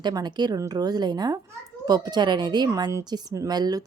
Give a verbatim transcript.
అంటే మనకి రెండు రోజులైనా పప్పుచారు అనేది మంచి స్మెల్